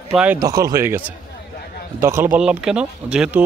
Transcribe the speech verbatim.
প্রায় দখল হয়ে গেছে। দখল বললাম কেন, যেহেতু